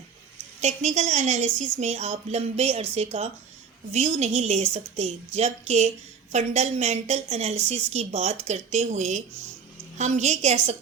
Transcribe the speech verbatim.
technical analysis में आप लंबे अरसे का व्यू नहीं ले सकते, जबकि फंडामेंटल एनालिसिस की बात करते हुए हम ये कह सकते